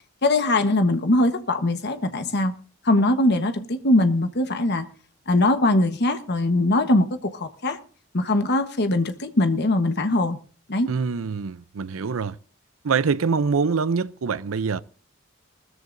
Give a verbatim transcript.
Cái thứ hai nữa là mình cũng hơi thất vọng về sếp là tại sao không nói vấn đề đó trực tiếp với mình mà cứ phải là, à, nói qua người khác, rồi nói trong một cái cuộc họp khác mà không có phê bình trực tiếp mình để mà mình phản hồi. Đấy. Ừm, mình hiểu rồi. Vậy thì cái mong muốn lớn nhất của bạn bây giờ